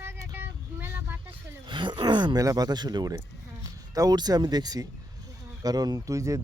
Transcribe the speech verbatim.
মেলা বাতাস হলে উড়ে, তা উড়ছে আমি দেখছি, কারণ তুই যে